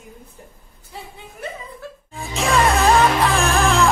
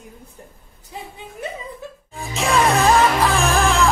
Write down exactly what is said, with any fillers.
Even still.